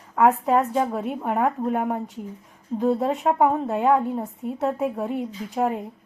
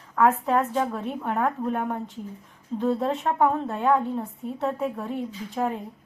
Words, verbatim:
आज त्यास ज्या गरीब अनाथ गुलामांची दुर्दशा पाहून दया आली नसती तर ते गरीब बिचारे